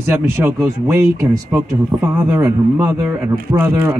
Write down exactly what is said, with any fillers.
That Michelle goes wake and I spoke to her father and her mother and her brother. And